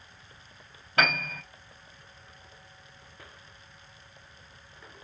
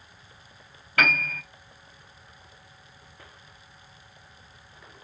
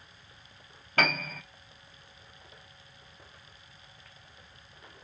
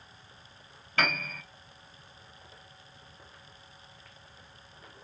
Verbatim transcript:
(no speech)